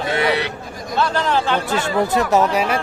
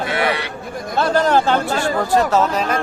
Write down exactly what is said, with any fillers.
পঁচিশ বলছে, দাও দেয় না,